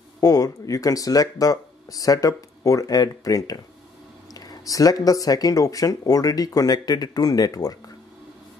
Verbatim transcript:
or you can select the setup or add printer. Select the second option, already connected to network.